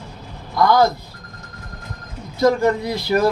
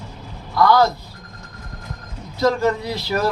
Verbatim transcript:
आज इचलकरंजी शहर